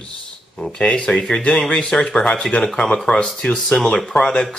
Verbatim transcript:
Okay, so if you're doing research, perhaps you're going to come across two similar products